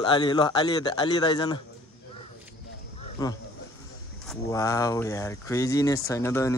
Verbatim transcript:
Ali lo Ali Ali daijana. Wow यार craziness छैन त नि